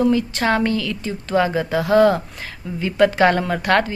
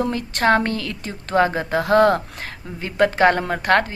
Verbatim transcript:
तुम इच्छामि इत्युक्त्वा गतः। विपत्कालम अर्थात